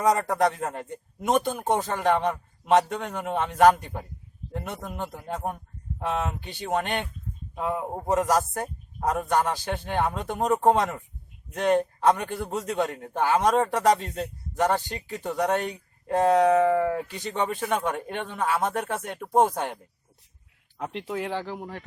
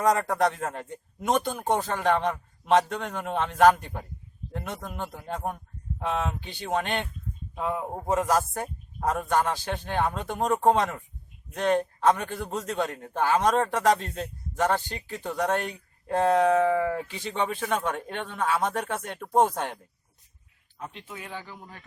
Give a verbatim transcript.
আর একটা দাবি জানাই যে নতুন কৌশলটা আমার মাধ্যমে যেন আমি জানতে পারি যে নতুন নতুন এখন কৃষি অনেক উপরে যাচ্ছে, আরো জানার শেষ নেই। আমরা তো মূর্খ মানুষ যে আমরা কিছু বুঝতে পারিনি। তা আমারও একটা দাবি যে যারা শিক্ষিত, যারা এই কৃষি গবেষণা করে, এরা যেন আমাদের কাছে একটু পৌঁছায় দেয়। আপনি তো এর আগে মনে হয়